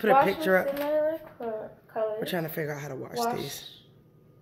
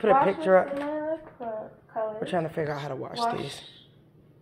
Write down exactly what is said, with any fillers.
Put a wash picture up. We're trying to figure out how to wash, wash. these.